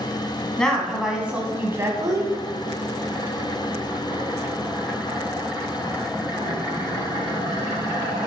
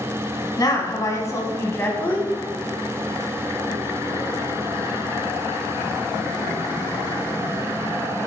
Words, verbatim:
Now, have I insulted you dreadfully?